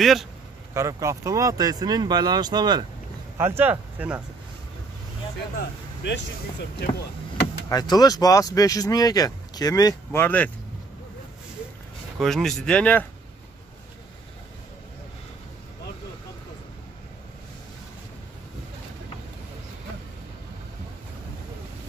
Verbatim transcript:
Bir, Karabük avtomat, T'sinin baylanışnameli. Qancha senasi? Sena besh yuz ming so'm kemi bor. Aytilish bahsi besh yuz ming ekan. Kemi bor deydi. Ko'jni sideniya.